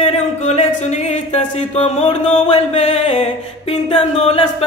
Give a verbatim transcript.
Era un coleccionista si tu amor no vuelve, pintando las